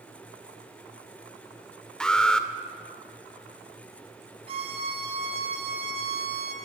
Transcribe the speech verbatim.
(no speech)